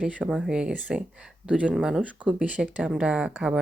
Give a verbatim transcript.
এই সময় হয়ে গেছে, দুজন মানুষ, খুব বেশি একটা আমরা খাবার